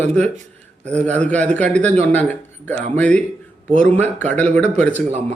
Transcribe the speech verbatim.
வந்து அதுக்கு அதுக்காண்டி தான் சொன்னாங்க, அமைதி பொறுமை கடலை விட பெருசுங்களாம்மா.